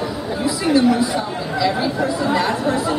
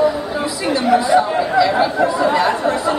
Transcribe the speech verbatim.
You sing the Moose song with every person, that person